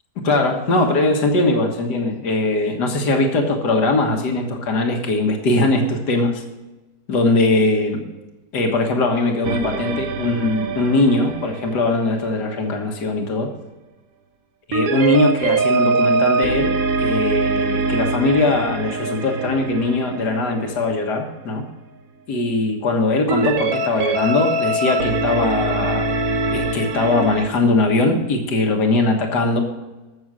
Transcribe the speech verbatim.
Claro, no, pero se entiende igual, se entiende. Eh, no sé si has visto estos programas así en estos canales que investigan estos temas, donde, eh, por ejemplo, a mí me quedó muy patente un, un niño, por ejemplo, hablando de esto de la reencarnación y todo, eh, un niño que haciendo un documental de él, eh, que la familia les resultó extraño que el niño de la nada empezaba a llorar, ¿no? Y cuando él contó por qué estaba llorando, decía que estaba, eh, que estaba manejando un avión y que lo venían atacando